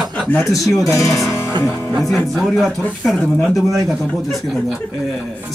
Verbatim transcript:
夏仕様であります。別に草履はトロピカルでも何でもないかと思うんですけども、えー